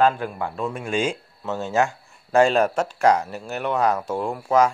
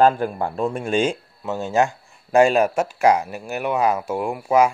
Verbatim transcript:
Tan rừng bản đồ minh lý mọi người nhé. Đây là tất cả những cái lô hàng tối hôm qua